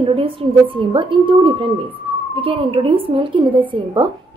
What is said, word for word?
introduced in the chamber in two different ways. We can introduce milk in the chamber